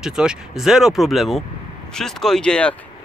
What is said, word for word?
czy coś, zero problemu. Wszystko idzie jak